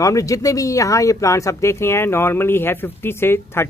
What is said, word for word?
normally जितने भी यहाँ ये प्लांट्स आप देख रहे हैं नॉर्मली है फिफ्टी से थर्टी